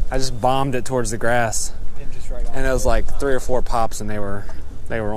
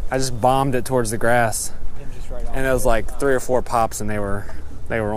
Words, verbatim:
I just bombed it towards the grass. And, just right on and it was like three or four pops, and they were they were